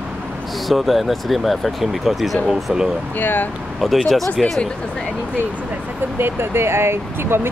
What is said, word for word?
So the anesthetic might affect him because he's yeah. an old fellow. Yeah. Although he so just first day we don't suspect anything. So like second day, third day, I keep vomiting.